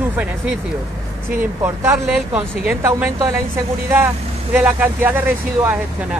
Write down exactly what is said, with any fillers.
sus beneficios, sin importarle el consiguiente aumento de la inseguridad y de la cantidad de residuos a gestionar.